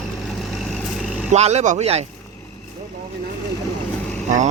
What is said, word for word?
วานเลยบอกผู้ใหญ่อ๋อ